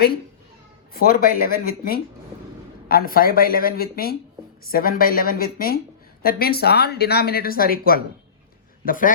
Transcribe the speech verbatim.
four by eleven with me and five by eleven with me, seven by eleven with me. That means all denominators are equal. The fraction